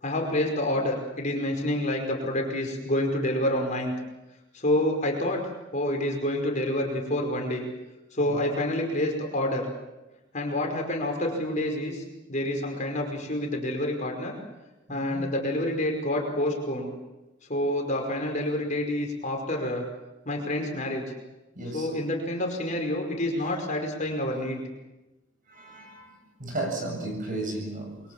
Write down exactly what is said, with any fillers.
I have placed the order. It is mentioning like the product is going to deliver on ninth. So I thought, oh, it is going to deliver before one day. So I finally placed the order. And what happened after few days is there is some kind of issue with the delivery partner and the delivery date got postponed. So the final delivery date is after uh, my friend's marriage. So Yes, in that kind of scenario, it is not satisfying our need. that's something crazy, you know.